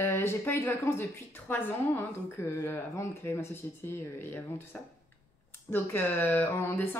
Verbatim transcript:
Euh, j'ai pas eu de vacances depuis trois ans, hein, donc euh, avant de créer ma société euh, et avant tout ça. Donc euh, en décembre